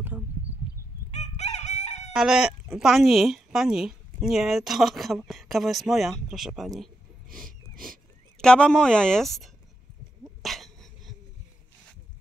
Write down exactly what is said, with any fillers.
Ale pani, pani, nie, to kawa, kawa jest moja, proszę pani. Kawa moja jest.